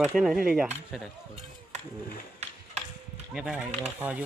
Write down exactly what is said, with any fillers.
Và thế này thế này giờ? Sẽ được. Ừ. Nghe bài này kho